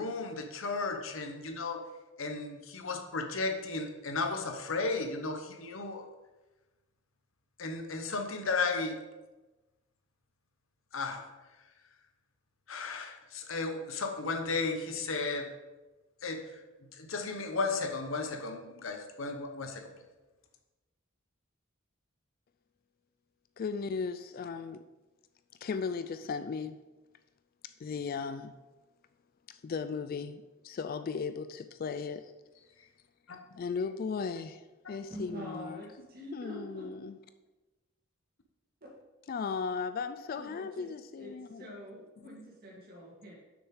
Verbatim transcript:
room, the church, and you know, and he was projecting, and I was afraid, you know, he knew, and, and something that I, uh, so one day he said, hey, just give me one second, one second, guys, one, one second, please. Good news, um, Kimberly just sent me the, um, the movie, so I'll be able to play it. And oh boy, I see more. Hmm. Aw, but I'm so happy to see you. It's so quintessential hit.